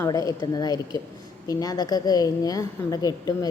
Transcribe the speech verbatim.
അവിടെ എത്തുന്നതായിരിക്കും. പിന്നെ അതൊക്കെ കഴിഞ്ഞ് നമ്മുടെ കെട്ടും